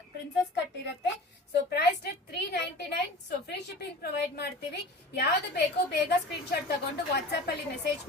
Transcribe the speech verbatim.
Princess cut ಇರುತ್ತೆ. So price three ninety nine. So free shipping provide ಮಾಡ್ತೀವಿ. ಯಾವ್ದು ಬೇಕೋ ಬೇಗ ಸ್ಕ್ರೀನ್ ಶಾಟ್ ತಗೊಂಡು ವಾಟ್ಸ್ಆಪ್ ಅಲ್ಲಿ ಮೆಸೇಜ್